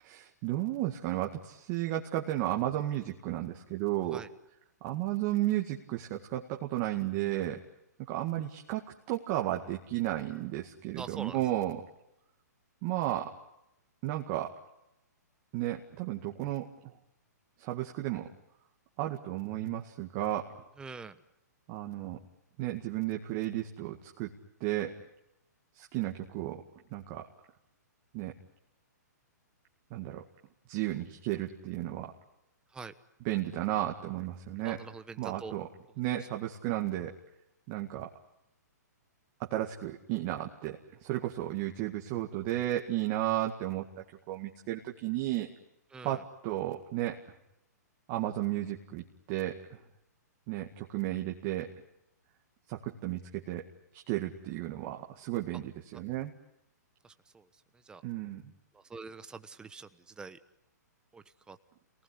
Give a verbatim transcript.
どうですかね、私が使ってるのは Amazon Music なんですけど、はい。Amazon Music しか使ったことないんで、なんかあんまり比較とかはできないんですけれあ、どそうなんですね。も、まあ、なんか、ね、多分どこのサブスクでもあると思いますが、うん。あの、ね、自分でプレイリストを作って、好きな曲をなんか、ね、なんだろう、自由に聴けるっていうのははい。便利だなって思いますよあ、ね。なるほど、便利まあ、あだとと、ね、サブスクなんで、なんか新しくいいなって、それこそ YouTube ショートでいいなって思った曲を見つけるときに、パうん。ッとね、Amazon Music 行って、ね、曲名入れて、サクッと見つけて弾けるっていうのはすごい便あ、利ですよなね。確かにそうですよね。じゃあ、うん。まあ、それがサブスクリプションで時代大きく変わ